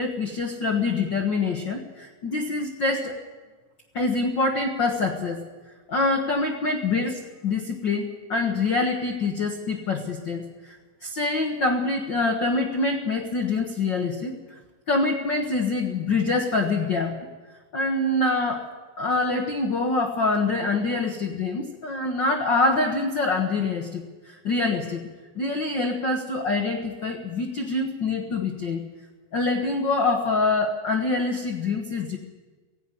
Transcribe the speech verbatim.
questions from the determination. This is test is important for success. Uh, commitment builds discipline and reality teaches the persistence. Staying complete uh, commitment makes the dreams realistic. Commitments is the bridges for the gap. And uh, uh, letting go of unre- unrealistic dreams. Uh, not all the dreams are unrealistic. Realistic. Really help us to identify which dreams need to be changed. And letting go of uh, unrealistic dreams is